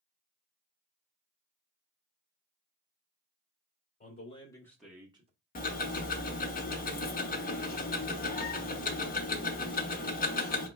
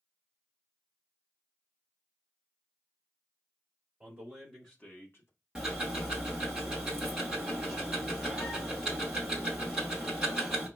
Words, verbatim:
On the landing stage.